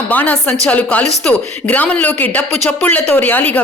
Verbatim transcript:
బాణాసంచాలు కాలుస్తూ గ్రామంలోకి డప్పు చప్పుళ్లతో ర్యాలీగా